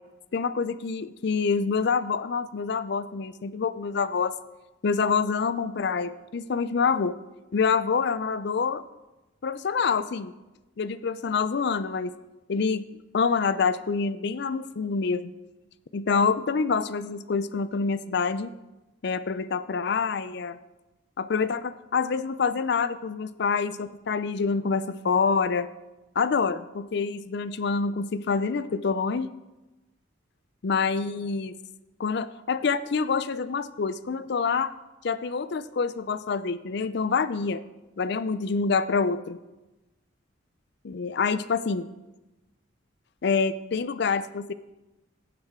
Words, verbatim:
Tem uma coisa que, que os meus avós, nossa, meus avós também, eu sempre vou com meus avós, meus avós amam praia, principalmente meu avô. Meu avô é um nadador profissional, assim, eu digo profissional zoando, mas ele ama nadar, tipo, bem lá no fundo mesmo. Então, eu também gosto de fazer essas coisas quando eu tô na minha cidade, é, aproveitar a praia, aproveitar, às vezes não fazer nada com os meus pais, só ficar ali jogando conversa fora. Adoro, porque isso durante um ano eu não consigo fazer, né, porque eu tô longe. Mas, quando, é porque aqui eu gosto de fazer algumas coisas. Quando eu tô lá, já tem outras coisas que eu posso fazer, entendeu? Então, varia, varia muito de um lugar para outro. É, aí, tipo assim, é, tem lugares que você